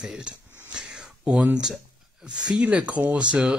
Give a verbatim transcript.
fällt. Und viele große